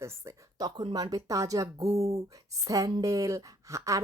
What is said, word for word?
লাগতেছে, তখন মারবে তাজা গু, স্যান্ডেল আর